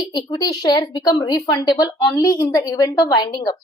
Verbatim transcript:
equity shares become refundable only in the event of winding up.